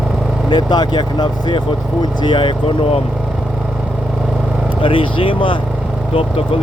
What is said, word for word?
не так, як на всіх от функція економ режима. Тобто, коли